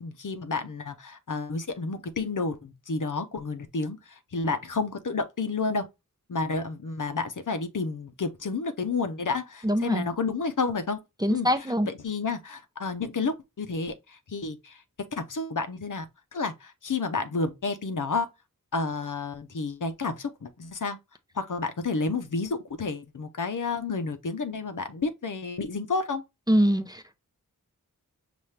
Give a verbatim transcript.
khi mà bạn, ờ, ờ, đối diện với một cái tin đồn gì đó của người nổi tiếng thì bạn không có tự động tin luôn đâu, mà đ mà bạn sẽ phải đi tìm kiểm chứng được cái nguồn đấy đã, Đúng xem rồi. là nó có đúng hay không, phải không? Chính Ừm, xác luôn. vậy thì nha, ờ, những cái lúc như thế thì cái cảm xúc của bạn như thế nào? Tức là khi mà bạn vừa nghe tin đó, ờ, thì cái cảm xúc của bạn ra sao? Hoặc là bạn có thể lấy một ví dụ cụ thể về một cái, ơ, người nổi tiếng gần đây mà bạn biết về bị dính phốt không? Ừm.